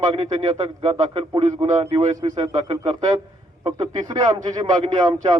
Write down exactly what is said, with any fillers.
मागणी त्यांनी आता दाखल पोलीस गुन्हा डीवायएसपी साहेब दाखल करतायत. फक्त तिसरी आमची जी मागणी आमच्या